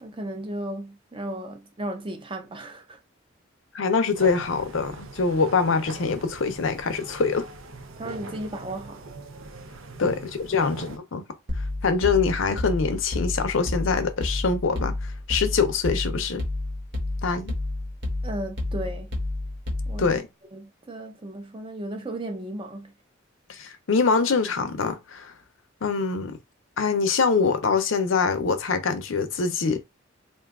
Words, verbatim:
那可能就让我让我自己看吧。哎，那是最好的。就我爸妈之前也不催，现在也开始催了。然后你自己把握好。对，我觉得这样真的很好。反正你还很年轻，享受现在的生活吧。十九岁是不是？大一。呃，对。对。这怎么说呢？有的时候有点迷茫。迷茫正常的。嗯，哎，你像我到现在，我才感觉自己